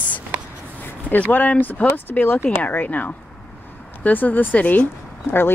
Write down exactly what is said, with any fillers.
This is what I'm supposed to be looking at right now. This is the city, or at least